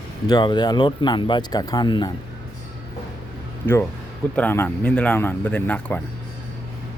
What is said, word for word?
જો આ બધા લોટના ને બાચકા ખાંડના જો કૂતરાના મીંદડાના બધે નાખવાના